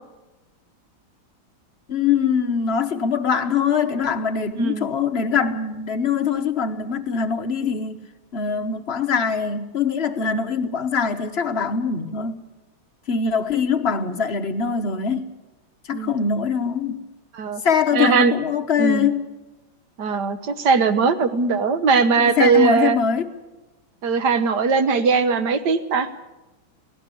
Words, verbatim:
Ừm, nó chỉ có một đoạn thôi, cái đoạn mà đến Ừ. chỗ đến gần đến nơi thôi, chứ còn nếu mà từ Hà Nội đi thì ờ, một quãng dài, tôi nghĩ là từ Hà Nội đi một quãng dài thì chắc là bà cũng ngủ thôi, thì nhiều khi lúc bà ngủ dậy là đến nơi rồi ấy, chắc Ừ. không đến nỗi đâu. Ờ. Xe tôi Ê, thấy nó Hà, cũng ok. ừ. Ờ, chắc xe đời mới rồi cũng đỡ mà mà từ Xe mới xe mới. từ Hà Nội lên Hà Giang là mấy tiếng ta?